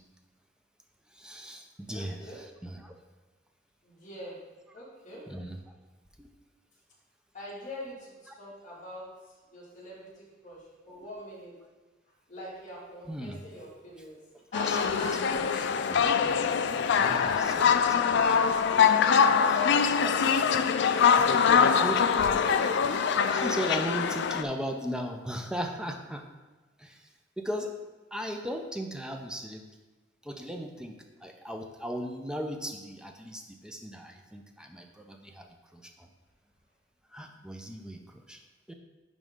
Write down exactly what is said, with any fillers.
Dear. Dear. Okay. I dare you to talk about your celebrity crush for one minute, like you are confessing your feelings. Bangkok, please proceed to the departure lounge. That's what I'm thinking about now. Because I don't think I have a celebrity. Okay, let me think. I, I would I will narrow it to the at least the person that I think I might probably have a crush on. Huh? Or is he even a crush?